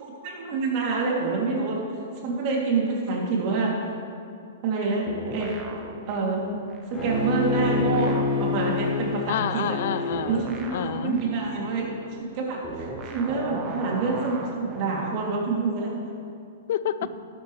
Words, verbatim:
ไม่ได้ทำนานแล้วเดี๋ยวมันไม่รู้ฉันก็เลยพิมพ์ภาษาอังกฤษว่าอะไรนะเออเออสแกมเมอร์หน้าโง่ประมาณเนี้ยเป็นภาษาอ่าอังกฤษอ่ะอ่าอ่าอ่าแล้วอ่ามันมีนายเว้ยฉันก็แบบฉันก็แบบหาเรื่องสนุกสนุกด่าคนว่าคุณเพื่อน